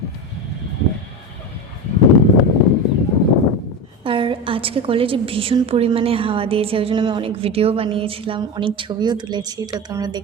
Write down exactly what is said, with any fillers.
আর আজকে কলেজে ভীষণ পরিমাণে হাওয়া দিয়েছে, ওই জন্য আমি অনেক ভিডিও বানিয়েছিলাম, অনেক ছবিও তুলেছি, তো তোমরা